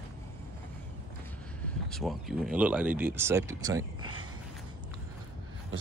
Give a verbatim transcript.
Let's walk you in. It look like they did the septic tank.